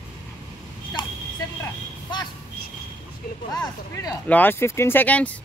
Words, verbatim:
Stop. Center. Fast. Fast. Speed. Last fifteen seconds.